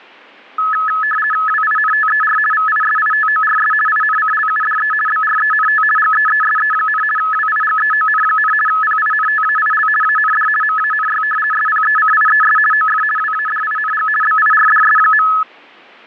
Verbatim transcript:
(no speech)